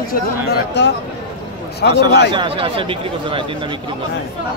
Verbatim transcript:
ধন্যবাদ। সাগর ভাই বিক্রি করছে ভাই, তিনটা বিক্রি করছে।